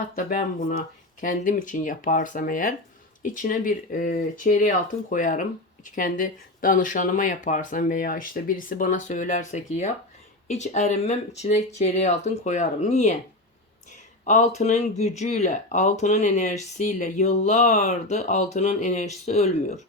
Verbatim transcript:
Hatta ben buna kendim için yaparsam eğer içine bir e, çeyrek altın koyarım. Kendi danışanıma yaparsam veya işte birisi bana söylerse ki yap, hiç erinmem, içine çeyrek altın koyarım. Niye? Altının gücüyle, altının enerjisiyle yıllardır altının enerjisi ölmüyor.